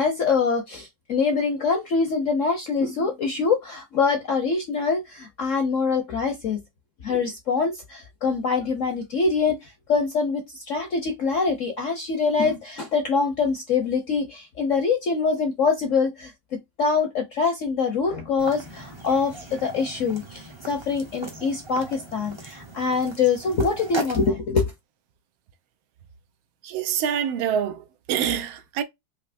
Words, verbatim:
as a neighboring countries international issue, issue but a regional and moral crisis. Her response combined humanitarian concern with strategic clarity as she realized that long term stability in the region was impossible without addressing the root cause of the issue suffering in East Pakistan. And uh, so, what do you think on that? Yes, and uh, I